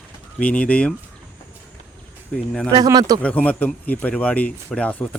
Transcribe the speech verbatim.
വിനീതയും പിന്നെ റഹ്മത്തും റഹ്മത്തും ഈ പരിപാടി ഇവിടെ ആസൂത്രണം